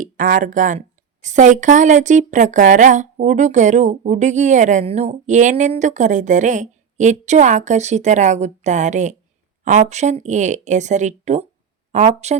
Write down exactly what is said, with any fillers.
Argon. Psychology ಪ್ರಕಾರ ಹುಡುಗರು ಹುಡುಗಿಯರನ್ನು ಏನೆಂದು ಕರೆದರೆ ಹೆಚ್ಚು ಆಕರ್ಷಿತರಾಗುತ್ತಾರೆ? ಆಪ್ಷನ್ ಎ ಹೆಸರಿಟ್ಟು, ಆಪ್ಷನ್